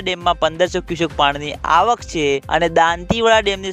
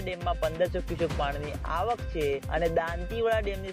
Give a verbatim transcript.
ડેમમાં પંદરસો ક્યુસેક પાણીની આવક છે અને દાંતીવાડા ડેમની